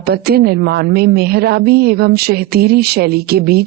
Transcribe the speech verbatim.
स्थापत्य निर्माण में मेहराबी एवं शहतीरी शैली के बीच